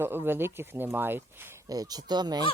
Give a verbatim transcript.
великих не мають, чи то менші.